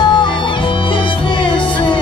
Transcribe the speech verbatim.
(no speech)